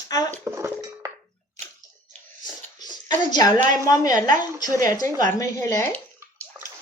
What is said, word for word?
आता जावला मम्मीहरूलाई छोरीहरू चाहिँ घरमै खेले है।